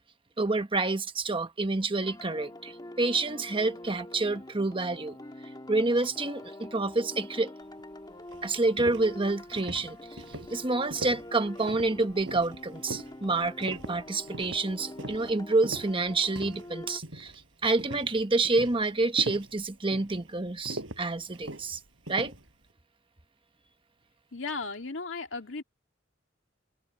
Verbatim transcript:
Overpriced stock eventually correct. Patience help capture true value. Reinvesting profits accre- accelerator with wealth creation. A small step compound into big outcomes. Market participations, you know, improves financially depends. Ultimately, the share market shapes disciplined thinkers as it is, right? Yeah, you know, I agree.